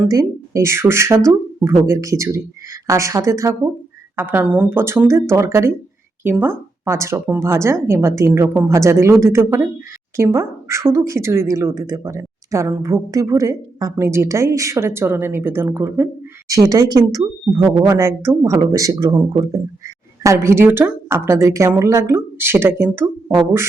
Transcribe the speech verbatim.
দিন এই সুস্বাদু ভোগের খিচুড়ি, আর সাথে থাকুক আপনার মন পছন্দের তরকারি কিংবা পাঁচ রকম ভাজা কিংবা তিন রকম ভাজা দিলেও দিতে পারেন, কিংবা শুধু খিচুড়ি দিলেও দিতে পারেন। কারণ ভক্তি ভরে আপনি যেটাই ঈশ্বরের চরণে নিবেদন করবেন সেটাই কিন্তু ভগবান একদম ভালোবেসে গ্রহণ করবেন। আর ভিডিওটা আপনাদের কেমন লাগলো সেটা কিন্তু অবশ্যই